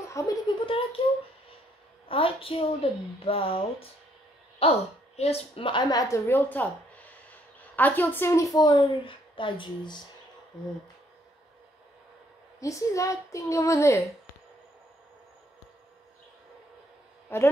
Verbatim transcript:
How many people did I kill? I killed about... Oh, here's my, I'm at the real top. I killed seventy-four Taijus. Mm. You see that thing over there?